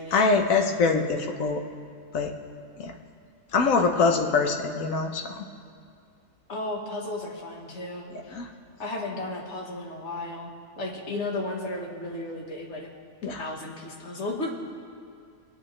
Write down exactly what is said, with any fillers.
I that's very difficult, but yeah. I'm more of a puzzle person, you know, so. Oh, puzzles are fun too. Yeah. I haven't done a puzzle in a while. Like, you know, the ones that are like really, really big, like a Yeah. thousand piece puzzle.